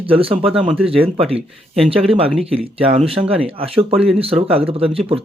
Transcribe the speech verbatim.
जलसंपदा मंत्री जयंत पाटील यांच्याकडे मागणी केली। त्या अनुषंगाने अशोक पाटील यांनी सर्व कागदपत्रांची